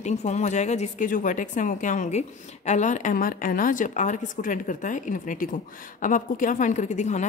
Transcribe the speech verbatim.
Heating form हो जाएगा जिसके जो वर्टेक्स हैं वो क्या होंगे, L R, M R, N R, जब आर किसको ट्रेंड करता है, इन्फिनिटी को। अब आपको क्या फाइंड करके दिखाना है,